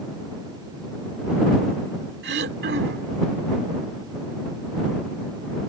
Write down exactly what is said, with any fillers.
(no speech)